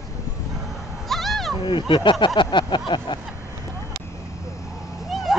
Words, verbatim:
Oh!